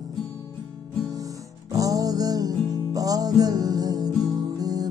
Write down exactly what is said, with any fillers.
पागल पागल है।